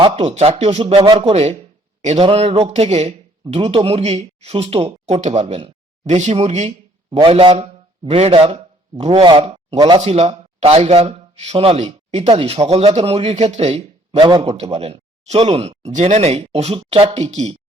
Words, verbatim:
মাত্র চারটি ওষুধ ব্যবহার করে এ ধরনের রোগ থেকে দ্রুত মুরগি সুস্থ করতে পারবেন। দেশি মুরগি, ব্রয়লার, ব্রেডার, গ্রোয়ার, গলাশিলা, টাইগার, সোনালী ইত্যাদি সকল জাতের মুরগির ক্ষেত্রেই ব্যবহার করতে পারেন। চলুন জেনে নেই ওষুধ চারটি কি।